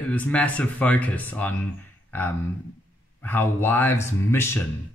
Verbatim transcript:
this massive focus on um, how wives' mission